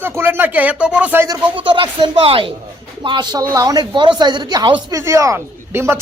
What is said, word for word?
খুলেন না কে? এত বড় সাইজের কবুতর রাখছেন ভাই, মাশাআল্লাহ অনেক বড় সাইজের। কি হাউস পিজিয়ন? ডিম